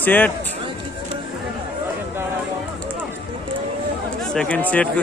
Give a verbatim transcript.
set second set